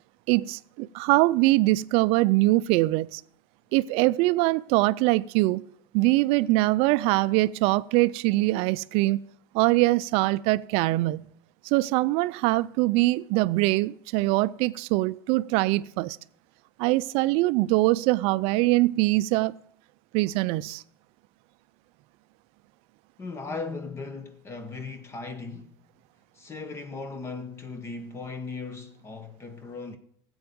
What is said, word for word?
It's how we discover new favorites. If everyone thought like you, we would never have a chocolate chili ice cream or a salted caramel. So someone have to be the brave, chaotic soul to try it first. I salute those Hawaiian pizza prisoners. Hmm, I will build a very tidy, savory monument to the pioneers of pepperoni.